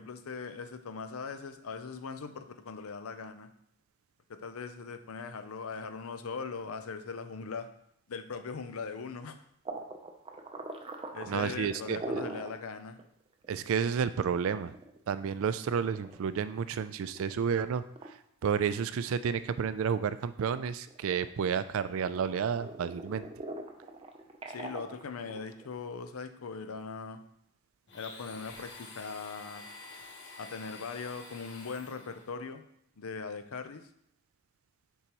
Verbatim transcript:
Este, este Tomás a veces, a veces es buen support, pero cuando le da la gana, porque otras veces se pone a dejarlo, a dejarlo uno solo, a hacerse la jungla del propio jungla de uno. Ese no, sí, es que, le da la gana. Es que ese es el problema. También los troles influyen mucho en si usted sube o no. Por eso es que usted tiene que aprender a jugar campeones que pueda carrear la oleada fácilmente. Sí, lo otro que me había dicho Psycho era, era ponerme a practicar, a tener varios, como un buen repertorio de A D Carries